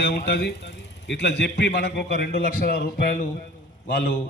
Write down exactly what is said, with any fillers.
ఉంటుంది. ఇట్లా చెప్పి మనకు ఒక రెండు లక్షల రూపాయలు వాళ్ళు